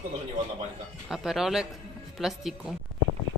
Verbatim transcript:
Szkoda, że nie ładna bańka. Aperolek w plastiku.